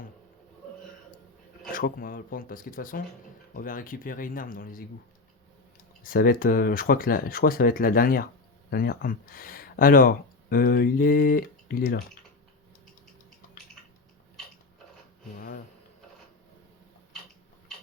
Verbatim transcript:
Je crois qu'on va le prendre parce que de toute façon, on va récupérer une arme dans les égouts. Ça va être, euh, je crois que la, je crois que ça va être la dernière, dernière arme. Alors, euh, il est, il est là. Voilà.